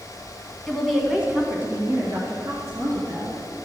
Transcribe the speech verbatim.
It will be a great comfort to be near Doctor Cox, won't it, though?